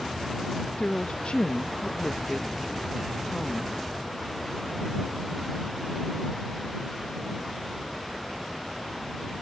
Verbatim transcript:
Cyril's chin uplifted, calm.